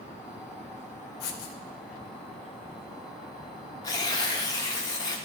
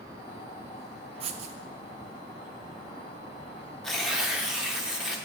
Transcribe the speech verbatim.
(no speech)